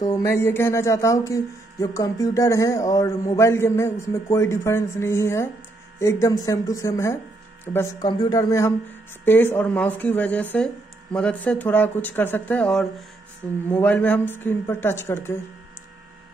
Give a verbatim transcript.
तो मैं ये कहना चाहता हूँ कि जो कंप्यूटर है और मोबाइल गेम है उसमें कोई डिफरेंस नहीं है, एकदम सेम टू सेम है। बस कंप्यूटर में हम स्पेस और माउस की वजह से मदद से थोड़ा कुछ कर सकते हैं और मोबाइल में हम स्क्रीन पर टच करके